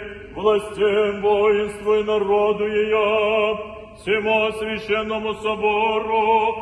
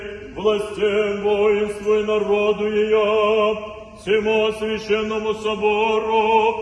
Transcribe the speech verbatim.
властям, воинству и народу ее, всему священному собору,